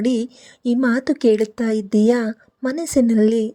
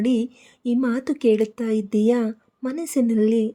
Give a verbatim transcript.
ನೋಡಿ ಈ ಮಾತು ಕೇಳುತ್ತಾ ಇದ್ದೀಯಾ? ಮನಸ್ಸಿನಲ್ಲಿ